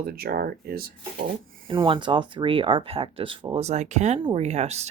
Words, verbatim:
The jar is full. And once all three are packed as full as I can, we have